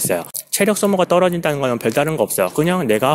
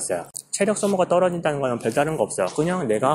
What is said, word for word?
있어요. 체력 소모가 떨어진다는 건 별다른 거 없어요. 그냥 내가